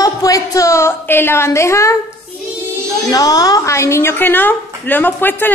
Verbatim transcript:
¿Hemos puesto en la bandeja? Sí. No, hay niños que no. Lo hemos puesto en